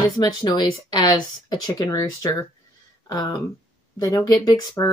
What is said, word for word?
as much noise as a chicken rooster. Um, they don't get big spurs.